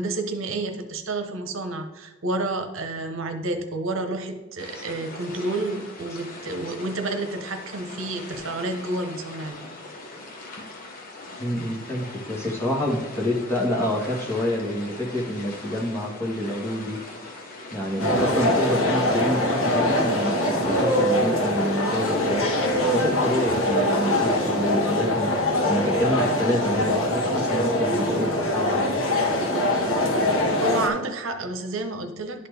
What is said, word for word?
الهندسة الكيميائية فبتشتغل في مصانع ورا آآ مُعدات أو ورا لوحة آآ كنترول وبت و وأنت بقى اللي بتتحكم في التفاعلات جوّه المصانع دي. إمم، إمم، فهمتِك، بس بصراحة ابتديت أقلق أو أخاف شوية من فكرة إنك تجمّع كل العلوم دي، يعني أنت أصلًا بتقدر تعمل سنين ده شيء طبيعي إنك تجمّع التلاتة دول هو عندك حق، بس زي ما قُلت لك